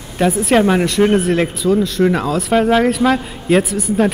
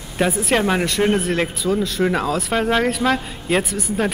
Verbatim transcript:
Das ist ja mal eine schöne Selektion, eine schöne Auswahl, sage ich mal. Jetzt ist es natürlich